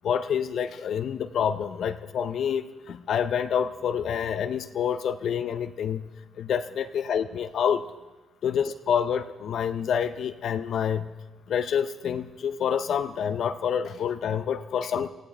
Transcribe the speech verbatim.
what he's like in the problem. Like for me, if I went out for uh, any sports or playing anything, it definitely helped me out to just forget my anxiety and my precious thing to for a some time, not for a whole time but for some